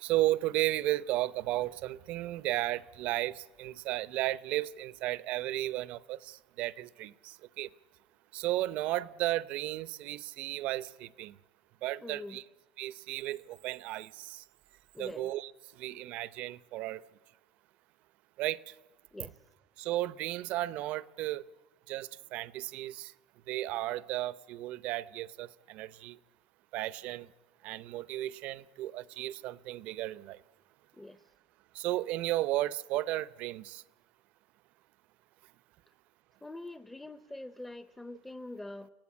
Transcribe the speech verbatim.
So today we will talk about something that lives inside that lives inside every one of us, that is dreams. Okay. So not the dreams we see while sleeping, but the Mhm. dreams we see with open eyes, the Yes, goals we imagine for our future. Right? yes, So dreams are not uh, just fantasies, they are the fuel that gives us energy, passion, and motivation to achieve something bigger in life. yes. So, in your words, what are dreams? For me, dreams is like something uh,